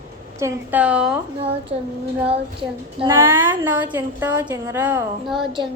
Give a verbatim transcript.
จึงโตโนจึงโรจึงโตนะโนจึงโตจึงโรโนจึง